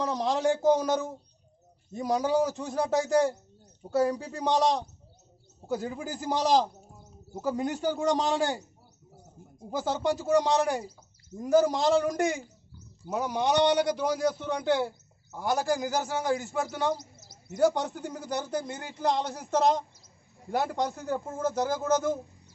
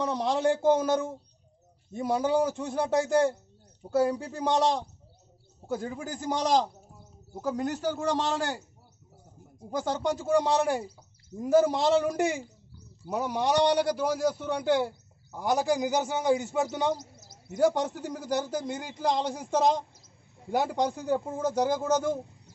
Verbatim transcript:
మన మాలలు ఎక్కువ ఉన్నారు ఈ మండలంలో చూసినట్టయితే ఒక ఎంపీపీ మాల ఒక జెడ్పీటీసీ మాల ఒక మినిస్టర్ కూడా మాలనే ఉప సర్పంచ్ కూడా మాలనే ఇందరు మాల నుండి మన మాల వాళ్ళకి ద్రోహం చేస్తున్నారు అంటే వాళ్ళకే నిదర్శనంగా విడిచిపెడుతున్నాం ఇదే పరిస్థితి మీకు జరిగితే మీరు ఇట్లా ఆలోచిస్తారా ఇలాంటి పరిస్థితులు ఎప్పుడు కూడా జరగకూడదు